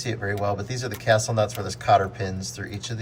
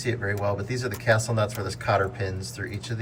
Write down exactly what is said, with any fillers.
see it very well, but these are the castle nuts for those cotter pins through each of these.